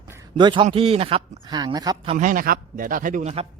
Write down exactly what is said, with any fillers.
ด้วยช่องที่นะครับห่างนะครับทำให้นะครับเดี๋ยวดัดให้ดูนะครับ